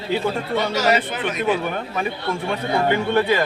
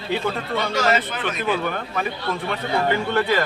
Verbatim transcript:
এই কথা তো আমি সত্যি বলবো না, মানে কনজিউমার্সের কমপ্লেনগুলো যে